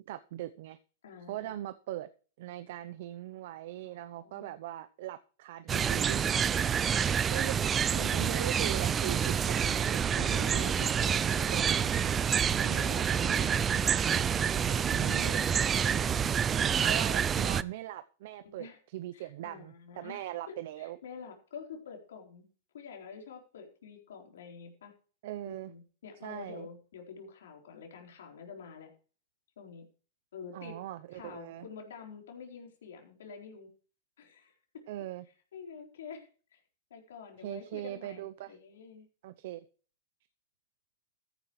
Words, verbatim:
กลับดึกไง อเขาก็จะา มาเปิดในการทิ้งไว้ แล้วเขาก็แบบว่าหลับคาทีวี ไม่ได้ ไม่ได้ดูในทีวี เพราะว่านอนไม่หลับ แม่เปิดทีวีเสียงอดัง แต่แม่า หลับไปแล้ว แม่หลับ ก็คือเปิดกล่อม ผู้ใหญ่เขาจะชอบเปิดทีวีกล่อม อะไรอย่างงี้เปล่า? เออ อืม เนี่ย ใชว่าแล้วเดี๋ยว ่ เดี๋ยวไปดูข่าวก่อน รายการข่าวน่าจะมาแล้ว ช่วงนี้ เออ อ๋อ ติดเอข่าวอ คุณๆ มดดำ ต้องได้ยินเสียง เป็นไรไม่รู้ เออ โอเค ๆ ไปก่อน เดี๋ยวไว้เค คุยกันๆ ใหไปม่ ดูโอไป เค โอเค